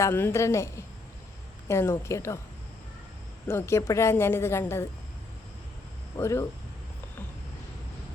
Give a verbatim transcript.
ചന്ദ്രനെ ഇങ്ങനെ നോക്കി കേട്ടോ. നോക്കിയപ്പോഴാണ് ഞാനിത് കണ്ടത്. ഒരു